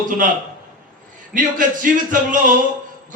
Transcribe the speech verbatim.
నీ యొక్క జీవితంలో